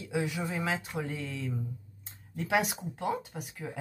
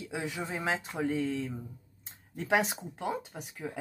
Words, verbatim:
Euh, je vais mettre les, les pinces coupantes parce que